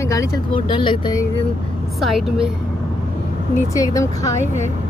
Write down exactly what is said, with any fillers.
गाड़ी चलते बहुत डर लगता है, एकदम साइड में नीचे एकदम खाई है।